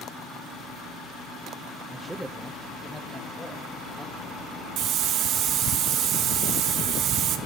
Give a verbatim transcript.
It should have been.